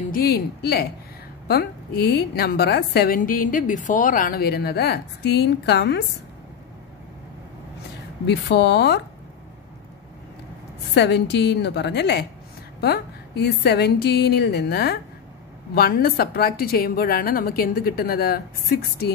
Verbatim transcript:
Seventeen അല്ലേ? അപ്പം ഈ നമ്പർ സെവൻറ്റീൻ്റെ ബിഫോർ ആണ് വരുന്നത്. സിക്സ്റ്റീൻ കംസ് ബിഫോർ സെവൻറ്റീൻ എന്ന് പറഞ്ഞല്ലേ. അപ്പോൾ ഈ സെവൻറ്റീനിൽ നിന്ന് വണ്ണ് സബ്ട്രാക്ട് ചെയ്യുമ്പോഴാണ് നമുക്ക് എന്ത് കിട്ടുന്നത്? സിക്സ്റ്റീൻ